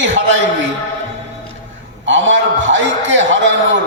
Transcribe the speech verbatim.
হারাইনি, আমার ভাইকে হারানোর